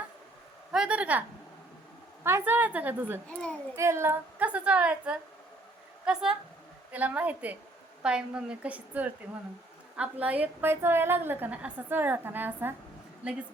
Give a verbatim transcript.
होय तर का पाय चोळायचं का तुझं तेल लावून कसं चोळायचं कसं त्याला माहितीये पाय मम्मी कशी चोळते म्हणून आपला एक पाय चोळायला लागलं का नाही असा चोळला का नाही असा लगेच